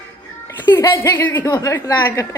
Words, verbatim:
ঠিক আছে কি বলো না করে